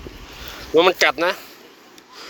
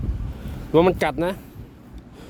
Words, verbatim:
ว่ามันกัดนะ